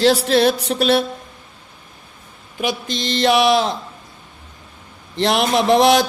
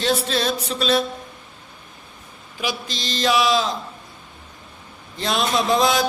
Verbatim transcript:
ज्येष्ठे शुक्ल तृतीया याम अभवत्।